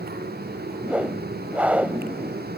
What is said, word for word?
(no speech)